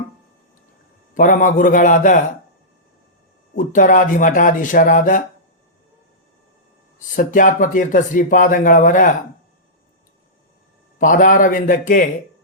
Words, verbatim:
ಪರಮ ಗುರುಗಳಾದ ಉತ್ತರಾಧಿ ಮಠಾಧೀಶರಾದ ಸತ್ಯಾತ್ಮತೀರ್ಥ ಶ್ರೀಪಾದಂಗಳವರ ಪಾದಾರವಿಂದಕ್ಕೆ